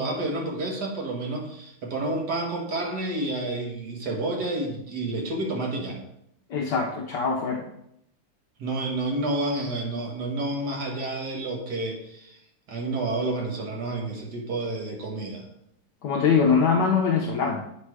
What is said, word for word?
vas a pedir una hamburguesa, por lo menos le pones un pan con carne y, y cebolla y, y lechuga y tomate y ya. Exacto, chao, fuera. No, no, innovan, no, no innovan más allá de lo que han innovado los venezolanos en ese tipo de, de comida. Como te digo, no nada más los venezolanos.